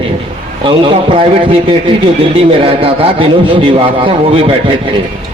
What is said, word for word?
उनका private secretary जो दिल्ली में रहता था विनोद श्रीवास्तव, वो भी बैठे थे।